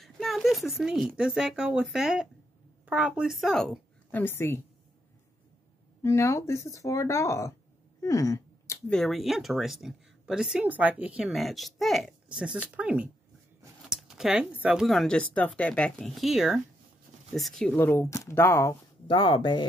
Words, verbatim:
Now this is neat. Does that go with that? Probably so. Let me see. No, this is for a doll. Hmm. Very interesting. But it seems like it can match that since it's preemie. Okay, so we're going to just stuff that back in here. This cute little doll, doll bag.